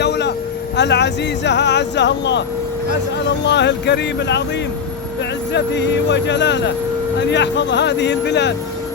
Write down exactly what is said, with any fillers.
الدولة العزيزة أعزها الله. أسأل الله الكريم العظيم بعزته وجلاله أن يحفظ هذه البلاد